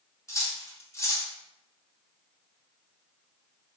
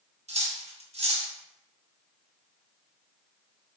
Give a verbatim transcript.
(no speech)